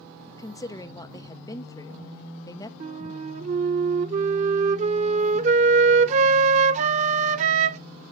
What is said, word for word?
Considering what they had been through, they never...